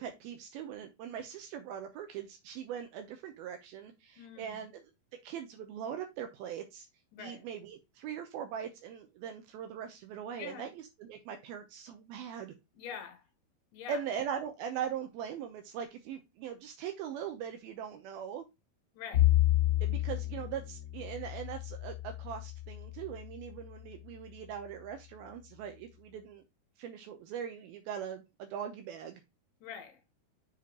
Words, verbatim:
pet peeves too. When when my sister brought up her kids, she went a different direction, Mm. and the kids would load up their plates, eat Right. maybe three or four bites, and then throw the rest of it away, and that Yeah. used to make my parents so mad. Yeah. Yeah. And and I don't and I don't blame 'em, it's like, if you you know, just take a little bit if you don't know. Right. Eh, because, you know, that's yeah, and and that's a a cost thing too. I mean, even when we we would eat out at restaurants, if I if we didn't finish what was there, you you got a a doggy bag. Right.